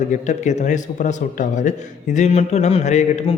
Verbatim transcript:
கெட்டப்க்கு ஏற்ற மாதிரி சூப்பராக சூட் ஆவார். இது மட்டும் இல்லாமல் நிறைய கெட்டப்பும்